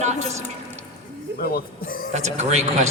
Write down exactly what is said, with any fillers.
Not just me. That's a great question.